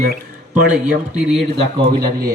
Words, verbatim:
पण M T read दाखवावी लागली आहे.